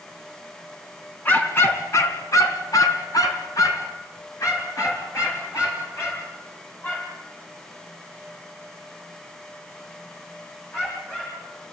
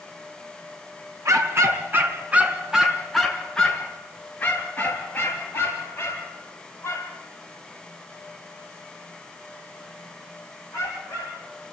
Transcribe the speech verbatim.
(no speech)